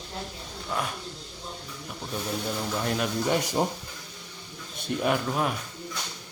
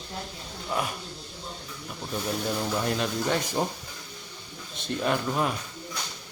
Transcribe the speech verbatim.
Ah, napakaganda ng bahay na dito guys. Oh, C R duha.